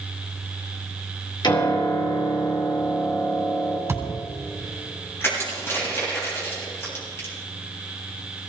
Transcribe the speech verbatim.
(no speech)